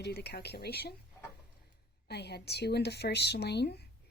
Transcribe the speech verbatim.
do the calculation. I had two in the first lane,